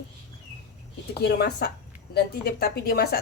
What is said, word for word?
Kita kira masak. Nanti dia, tapi dia masak